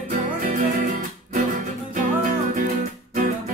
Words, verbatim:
(no speech)